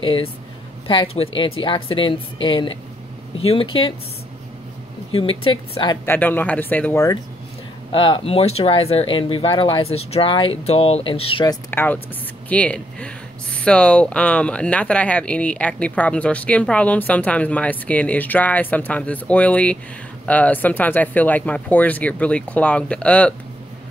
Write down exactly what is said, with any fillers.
is packed with antioxidants and humectants, humectants, I, I don't know how to say the word, uh, moisturizer and revitalizes dry, dull, and stressed out skin. So, um, not that I have any acne problems or skin problems. Sometimes my skin is dry, sometimes it's oily, uh, sometimes I feel like my pores get really clogged up.